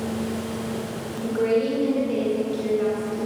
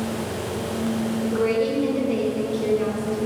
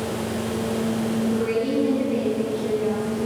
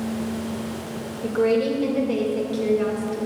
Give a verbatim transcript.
Grading and debating curiosity.